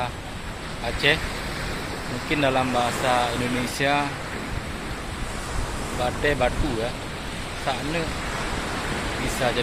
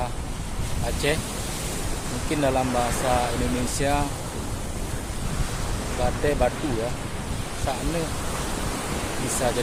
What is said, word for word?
Aceh, mungkin dalam bahasa Indonesia badai batu ya, sana bisa jadi